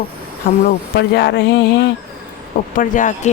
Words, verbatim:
हम लोग ऊपर जा रहे हैं। ऊपर जाके